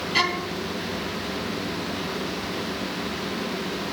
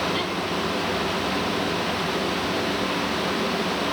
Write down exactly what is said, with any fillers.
(no speech)